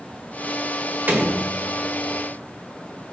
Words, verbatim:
(no speech)